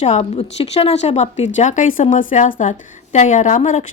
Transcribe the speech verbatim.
शिक्षणाच्या बाबतीत ज्या काही समस्या असतात त्या या रामरक्षा